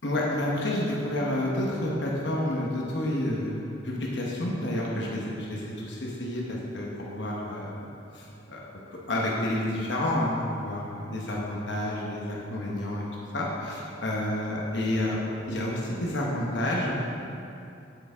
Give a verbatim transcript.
Ouais, mais après j'ai découvert, heu, d'autres plateformes d'auto et heu, publication. D'ailleurs que je les ai je les ai tous essayés parce que pour voir, heu heu, p avec des livres différents, hein, pour voir, heu, les avantages, les inconvénients et tout ça. Heu et heu, il y a aussi des avantages